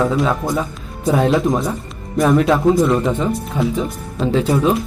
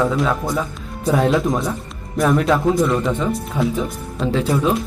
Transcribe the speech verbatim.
आता मी दाखवला तर राहिला तुम्हाला मी आम्ही टाकून ठेवलं होतं असं खालचं आणि त्याच्यावर